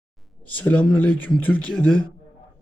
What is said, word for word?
Selamünaleyküm. Türkiye'de